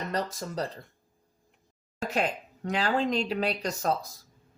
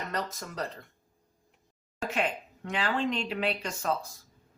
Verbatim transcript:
melt some butter. Okay, now we need to make a sauce.